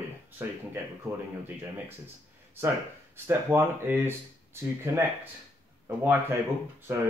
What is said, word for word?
so you can get recording your D J mixes. So step one is to connect a Y cable. So